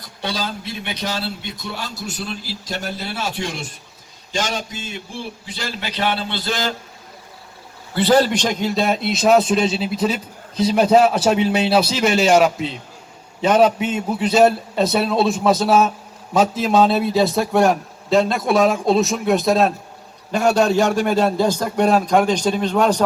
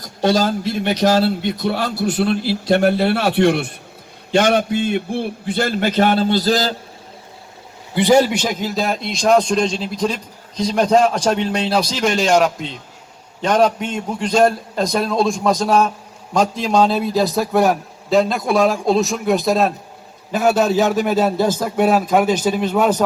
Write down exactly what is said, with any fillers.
olan bir mekanın, bir Kur'an kursunun temellerini atıyoruz. Ya Rabbi bu güzel mekanımızı güzel bir şekilde inşaat sürecini bitirip hizmete açabilmeyi nasip eyle ya Rabbi. Ya Rabbi bu güzel eserin oluşmasına maddi manevi destek veren, dernek olarak oluşum gösteren, ne kadar yardım eden, destek veren kardeşlerimiz varsa